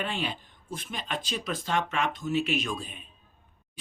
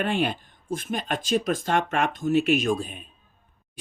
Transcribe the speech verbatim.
रहे हैं उसमें अच्छे प्रस्ताव प्राप्त होने के योग हैं।